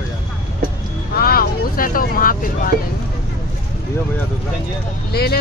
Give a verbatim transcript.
हाँ उसे तो वहाँ पिलवा देंगे। भैया भैया ले ले।